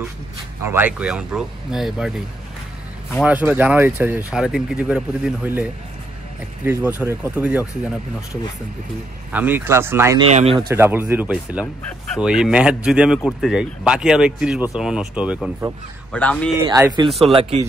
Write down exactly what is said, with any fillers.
আমার ভাই কই আমার ব্রো এই বাডি আমার আসলে জানার ইচ্ছা যে সাড়ে তিন কেজি করে প্রতিদিন হইলে একত্রিশ বছরে কত কেজি অক্সিজেন আপনি নষ্ট করছেন পৃথিবী? আমি ক্লাস নাইনে আমি হচ্ছে ডাবল জিরো পাইছিলাম, তো এই ম্যাথ যদি আমি করতে যাই বাকি আরো একত্রিশ বছর আমার নষ্ট হবে কনফার্ম। বাট আমি আই ফিল সো লাকি